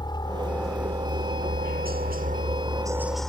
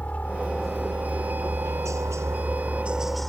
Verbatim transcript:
(no speech)